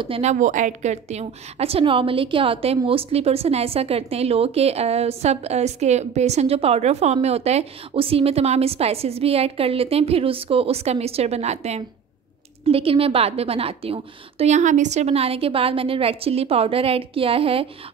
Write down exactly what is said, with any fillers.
होते हैं ना वो ऐड करती हूँ। अच्छा नॉर्मली क्या होता है, मोस्टली पर्सन ऐसा करते हैं लोग कि सब आ, इसके बेसन जो पाउडर फॉर्म में होता है उसी में तमाम स्पाइसेस भी ऐड कर लेते हैं, फिर उसको उसका मिक्सचर बनाते हैं, लेकिन मैं बाद में बनाती हूँ। तो यहाँ मिक्सचर बनाने के बाद मैंने रेड चिल्ली पाउडर ऐड किया है